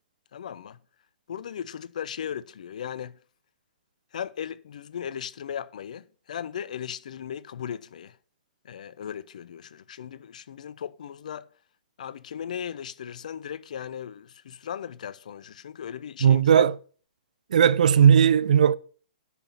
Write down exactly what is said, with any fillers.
Tamam mı? Burada diyor çocuklar şey öğretiliyor. Yani hem ele- düzgün eleştirme yapmayı hem de eleştirilmeyi kabul etmeyi e, öğretiyor diyor çocuk. Şimdi şimdi bizim toplumumuzda abi kimi neyi eleştirirsen direkt yani hüsranla biter sonucu. Çünkü öyle bir şeyimiz yok. Burada evet dostum iyi bir nokta